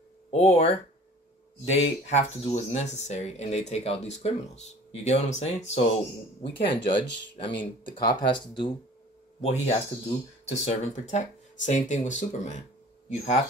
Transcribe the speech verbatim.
or they have to do what's necessary and they take out these criminals. You get what I'm saying? So we can't judge. I mean, the cop has to do what he has to do to serve and protect. Same thing with Superman. You have